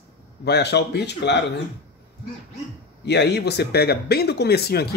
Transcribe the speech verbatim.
vai achar o pit, claro, né? E aí você pega bem do comecinho aqui,